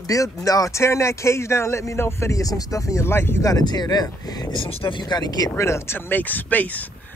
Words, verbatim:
build, uh, tearing that cage down, let me know, Fetty, there's some stuff in your life you got to tear down. It's some stuff you got to get rid of to make space